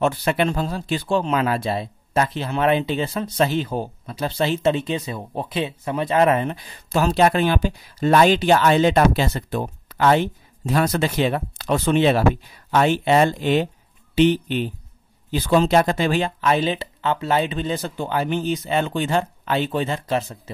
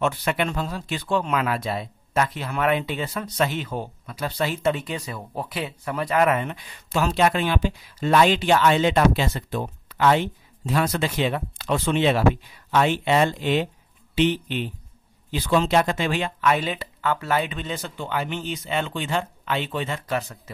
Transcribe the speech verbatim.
और second function किसको माना जाए, ताकि हमारा इंटीग्रेशन सही हो, मतलब सही तरीके से हो। ओके, समझ आ रहा है ना। तो हम क्या करें यहाँ पे लाइट या आईलेट आप कह सकते हो। आई, ध्यान से देखिएगा और सुनिएगा भी, I L A T E, इसको हम क्या कहते हैं भैया आईलेट। आप लाइट भी ले सकते हो, आई मीन इस एल को इधर, आई को इधर कर सकते हो।